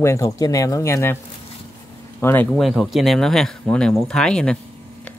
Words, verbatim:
quen thuộc với anh em lắm nha anh em. Mẫu này cũng quen thuộc với anh em lắm ha. Mẫu này mẫu Thái nha nè.